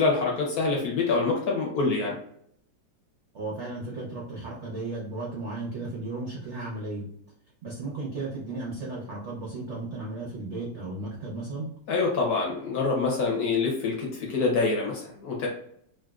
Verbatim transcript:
الحركات سهلة في البيت أو المكتب قُل لي يعني. هو فعلًا فكرة ربط الحركة ديّة بوقت معيّن كده في اليوم شكلها عملية، بس ممكن كده تدّيني أمثلة لحركات بسيطة ممكن أعملها في البيت أو المكتب مثلًا؟ أيوه طبعًا، جرّب مثلًا إيه، لِف الكتف كده دايرة مثلًا وت